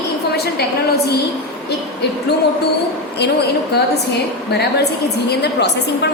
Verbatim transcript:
information technology એક એટલું મોટું એનું એનું કદ છે, બરાબર છે, કે જેની અંદર પ્રોસેસિંગ પણ